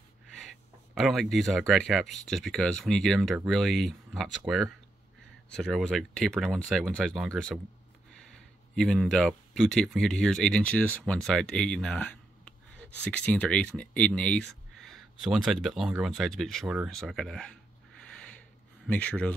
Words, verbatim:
I don't like these uh, grad caps just because when you get them, they're really not square. So they're always like tapered on one side, one side's longer. So even the blue tape from here to here is eight inches. One side eight and a sixteenth or eighth and eight and eighth. So one side's a bit longer, one side's a bit shorter. So I gotta make sure those